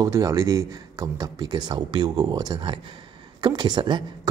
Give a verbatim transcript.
都有呢啲咁特別嘅手錶嘅喎，真係。咁其實咧。